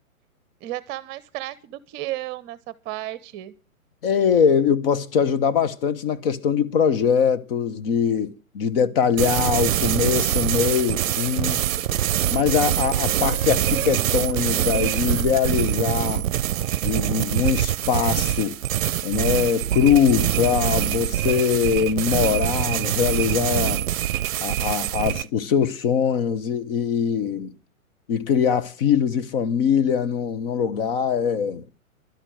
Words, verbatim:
Já tá mais craque do que eu nessa parte. É, eu posso te ajudar bastante na questão de projetos, de, de detalhar o começo, o meio, o fim, mas a, a, a parte arquitetônica, de idealizar um, um um espaço, né, cru para você morar, realizar a- a- as- os seus sonhos e, e, e criar filhos e família num, num lugar.